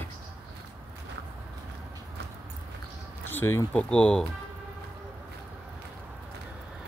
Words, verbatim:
Soy un poco